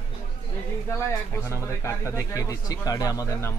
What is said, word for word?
এখন আমাদের কার্ডটা দেখিয়ে দিচ্ছি, কার্ডে আমাদের নাম